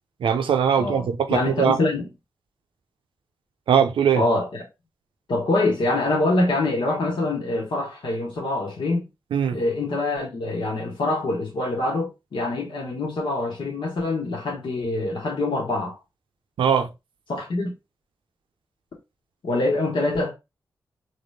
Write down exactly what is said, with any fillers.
يعني مثلا انا قلت له اه هظبط لك يعني انت متعه. مثلا. اه بتقول ايه؟ اه يعني. طب كويس، يعني انا بقول لك يعني لو احنا مثلا الفرح يوم سبعة وعشرين، امم. آه، انت بقى ال- يعني الفرح والاسبوع اللي بعده يعني يبقى من يوم سبعة وعشرين مثلا لحد لحد يوم أربعة، اه صح كده؟ ولا يبقى يوم ثلاثة؟